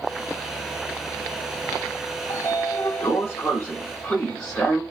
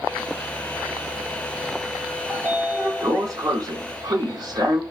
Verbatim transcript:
Doors closing. Please stand.